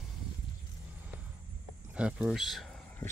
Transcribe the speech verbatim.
peppers.